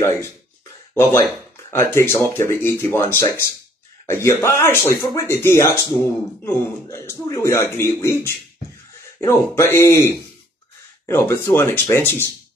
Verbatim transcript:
guys. Lovely. That takes them up to about eighty-one six a year. But actually, for what they do, that's no, no, it's not really a great wage. You know, but, uh, you know, but throw in expenses.